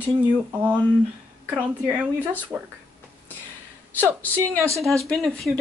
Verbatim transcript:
continue on Krantdier and Weave S work. So, seeing as it has been a few